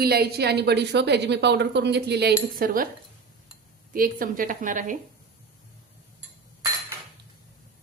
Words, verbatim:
इलायची आणि बडीशोप याची मी पावडर करून घेतलेली आहे मिक्सरवर, ती एक चमचा टाकणार आहे.